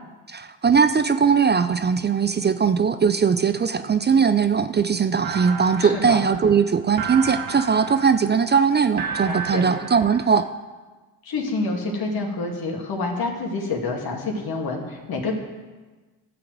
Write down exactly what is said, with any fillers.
玩家自制攻略啊和长题容易细节更多，尤其有截图踩坑经历的内容，对剧情党很有帮助，但也要注意主观偏见，最好要多看几个人的交流内容，综合判断会更稳妥。剧情游戏推荐合集和玩家自己写的详细体验文，哪个